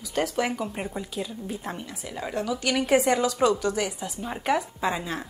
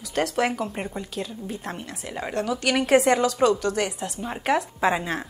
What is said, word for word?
Ustedes pueden comprar cualquier vitamina C, la verdad. No tienen que ser los productos de estas marcas para nada.